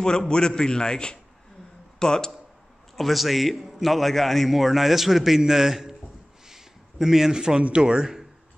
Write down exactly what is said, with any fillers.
what it would have been like, but obviously not like that anymore. Now this would have been the the main front door.